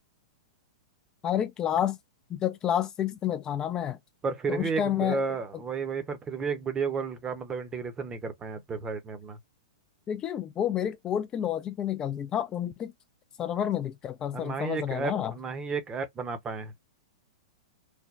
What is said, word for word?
अरे क्लास, जब class six में था ना मैं, पर फिर तो भी उस एक टाइम मैं, अ, वही वही पर फिर भी एक वीडियो कॉल का मतलब इंटीग्रेशन नहीं कर पाए वेबसाइट में अपना। देखिए वो मेरे कोड के लॉजिक में निकलती था, उनके सर्वर में दिक्कत था और सर, ना ही समझ एक रहे हैं ना ऐप आप। ना ही एक ऐप बना पाए।